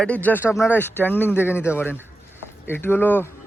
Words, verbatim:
এটি জাস্ট আপনারা স্ট্যান্ডিং দেখে নিতে পারেন। এটি হলো